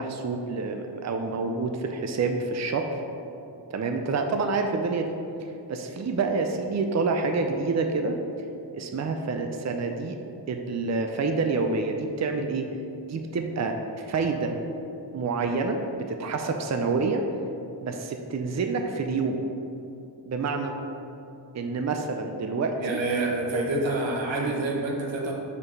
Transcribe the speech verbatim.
محسوب ل أو موجود في الحساب في الشهر، تمام، أنت طبعًا عارف الدنيا دي، بس في بقى يا سيدي طالع حاجة جديدة كده اسمها ف صناديق الفايدة اليومية، دي بتعمل إيه؟ دي بتبقى فايدة معيّنة بتتحسب سنويًا، بس بتنزل لك في اليوم، بمعنى إن مثلًا دلوقتي يعني فايدتها عادي زي البنك كده؟